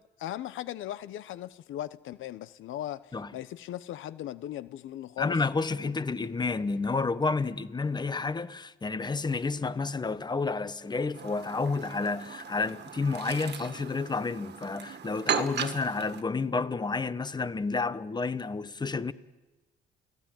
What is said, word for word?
اهم حاجه ان الواحد يلحق نفسه في الوقت التمام، بس ان هو صح. ما يسيبش نفسه لحد ما الدنيا تبوظ منه قبل ما خالص. يخش في حته الادمان، لان هو الرجوع من الادمان لاي حاجه، يعني بحس ان جسمك مثلا لو اتعود على السجاير فهو اتعود على على نيكوتين معين فمش يقدر يطلع منه، فلو اتعود مثلا على دوبامين برضو معين مثلا من لعب اونلاين او السوشيال ميديا